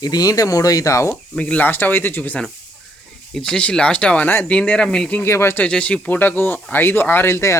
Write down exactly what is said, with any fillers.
ఇది ఏంటో మూడో ఈత ఆవు, మీకు లాస్ట్ ఆవు అయితే చూపిస్తాను. ఇది వచ్చేసి లాస్ట్ ఆవు అన్న. దీని దగ్గర మిల్కింగ్ కెపాసిటీ వచ్చేసి పూటకు ఐదు ఆరు వెళ్తాయి